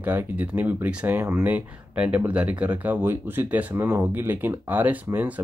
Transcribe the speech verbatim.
कहा कि जितनी भी परीक्षाएं हमने टाइम टेबल जारी कर रखा वही उसी तय समय में होगी, लेकिन आर एस मेंस